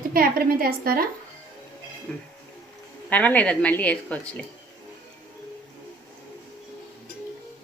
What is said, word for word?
Paper మీద వేస్తారా? పర్వాలేదు, అది మళ్ళీ వేసుకోవచ్చులే.